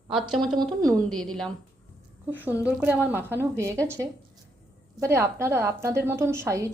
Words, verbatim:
আধ চামচের মতন নুন দিয়ে দিলাম। খুব সুন্দর করে আমার মাখানো হয়ে গেছে। এবারে আপনারা আপনাদের মতন সাইজ